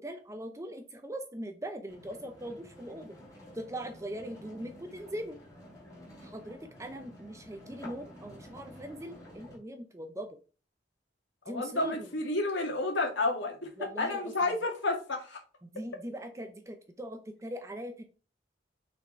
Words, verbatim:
ده على طول انت خلاص متبهدل، انتوا اصلا ما بتقعدوش في الاوضه، تطلعي تغيري هدومك وتنزلوا. حضرتك انا مش هيجيلي نوم او مش هعرف انزل انت وهي متوضبه. اوضب السرير والاوضه الاول. انا مش عايزه اتفسح. دي دي بقى كانت دي كانت بتقعد تتريق عليا،